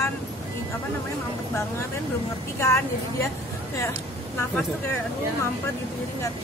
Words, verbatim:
kan apa namanya mampet banget kan, belum ngerti kan, jadi dia kayak nafas tuh kayak aduh mampet gitu, jadi nggak